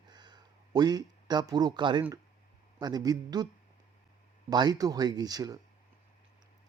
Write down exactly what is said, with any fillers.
ওইটা পুরো কারেন্ট মানে বিদ্যুৎ বাহিত হয়ে গিয়েছিল।